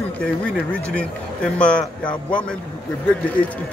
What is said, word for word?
we can win the region, and my one man break the eight.